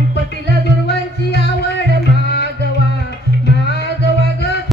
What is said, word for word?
गणपतीला दुर्वांची आवड मागवा मागवा ग